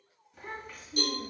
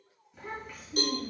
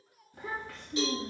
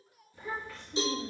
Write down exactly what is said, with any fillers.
Taxi.